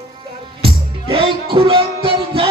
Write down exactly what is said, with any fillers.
এই কুরআন